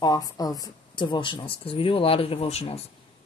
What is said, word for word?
off of devotionals, because we do a lot of devotionals.